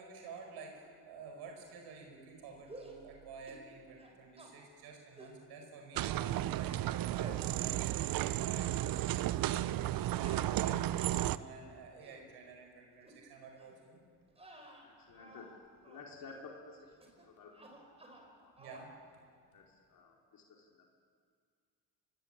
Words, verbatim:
have a short like uh, what skills are you looking forward to acquire in twenty twenty-six? Just announce that for me. I'm an A I trainer in twenty twenty-six, and what about you? Excellent. Uh, let's wrap up the session. So welcome. Yeah. Let's uh, discuss in the